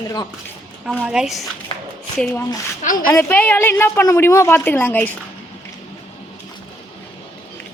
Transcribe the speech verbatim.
வந்துருக்கோம். ஆமாம் கைஸ், சரி வாங்க. அந்த பேயால் என்ன பண்ண முடியுமோ பார்த்துக்கலாம் கைஸ்.